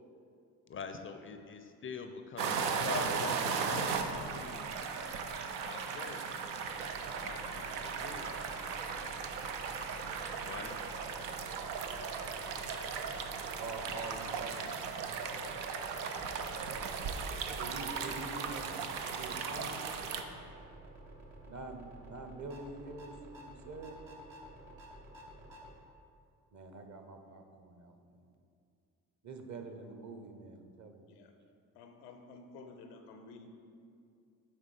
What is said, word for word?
Right, so it, it still becomes. Nine, nine million years, you said? Man, I got my popcorn out, man. This is better than the movie, man, I'm telling you. Yeah, I'm, I'm, I'm quoting it, I'm reading.